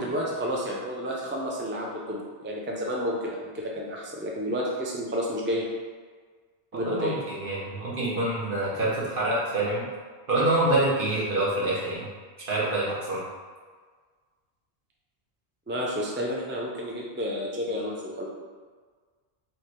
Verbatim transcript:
دلوقتي خلاص يعني هو دلوقتي خلص اللي عنده كله، يعني كان زمان ممكن كده كان احسن، لكن دلوقتي تحس انه خلاص مش جاي منه والله تاني. ممكن يعني ممكن يكون كارت اتحرق فاهم، لو ان هو مدرب كبير في الاول وفي الاخر يعني مش عارف بقى ايه اللي حصل له. ماشي، بس تقريبا احنا ممكن نجيب آه، جابي الونسو.